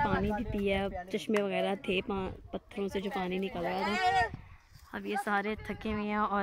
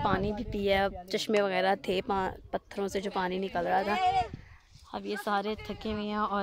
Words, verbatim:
पानी भी पिया, चश्मे वगैरह थे पत्थरों से जो पानी निकल रहा था। अब ये सारे थके हुए हैं और